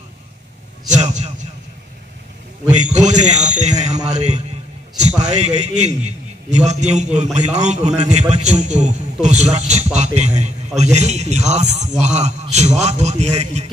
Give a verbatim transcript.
जब वे खोजने आते हैं हमारे छिपाए गए इन युवतियों को, महिलाओं को, नन्हे बच्चों को, तो सुरक्षित पाते हैं। और यही इतिहास वहाँ शुरुआत होती है कि